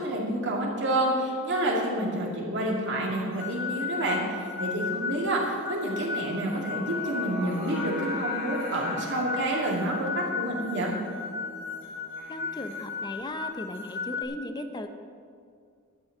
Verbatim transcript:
Đó là nhu cầu hết trơn, nhất là khi mình trò chuyện qua điện thoại này hoặc là email đó bạn. Vậy thì không biết á, có những cái mẹo nào có thể giúp cho mình nhận biết được cái mong muốn ẩn sau cái lời nói của khách của mình không vậy? Trong trường hợp này á, thì bạn hãy chú ý những cái từ